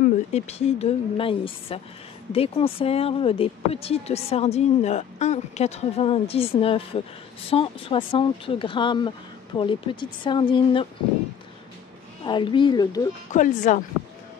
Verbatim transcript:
épis de maïs, des conserves, des petites sardines un euro quatre-vingt-dix-neuf, cent soixante grammes pour les petites sardines, à l'huile de colza.